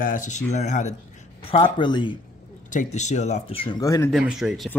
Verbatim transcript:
And she learned how to properly take the shell off the shrimp. Go ahead and demonstrate.